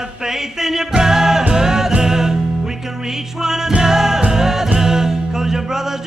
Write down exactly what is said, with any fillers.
Have faith in your brother, we can reach one another, cause your brother's